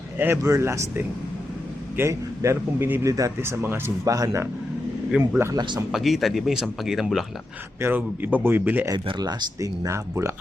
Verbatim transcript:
everlasting. Okay? Meron pong binibili dati sa mga simbahan na yung bulaklak, sampagita, di ba yung sampagitang bulaklak? Pero iba bumibili everlasting na bulaklak.